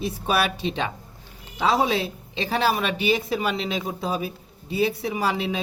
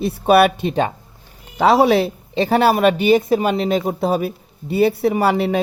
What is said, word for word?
Square theta. তাহলে এখানে আমরা ডিএক্স এর মান নির্ণয় করতে হবে। ডিএক্স এর মান নির্ণয়